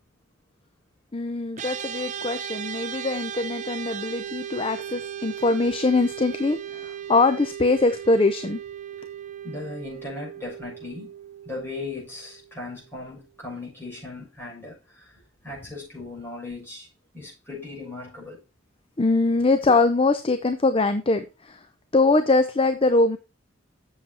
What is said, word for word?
Mm, that's a great question. Maybe the internet and the ability to access information instantly, or the space exploration. The internet definitely, the way it's transformed communication and uh, access to knowledge is pretty remarkable. Mm, it's almost taken for granted. Though, just like the Roman